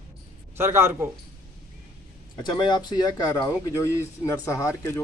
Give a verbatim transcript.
सरकार को। अच्छा, मैं आपसे यह कह रहा हूँ कि जो ये नरसंहार के जो